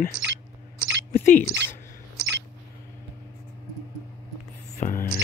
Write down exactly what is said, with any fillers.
with these. Five.